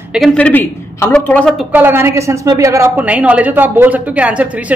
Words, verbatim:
लेकिन फिर भी हम लोग थोड़ा सा तुक्का लगाने के सेंस में भी अगर आपको नई नॉलेज है तो आप बोल सकते हो कि आंसर थ्री से